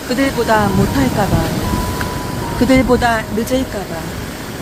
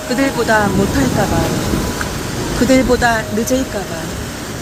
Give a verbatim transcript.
그들보다 못할까봐, 그들보다 늦을까봐.